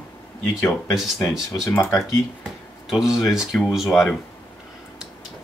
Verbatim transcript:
E aqui, ó, persistente. Se você marcar aqui, todas as vezes que o usuário